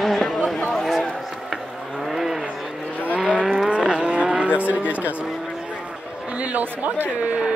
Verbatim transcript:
Les lancements que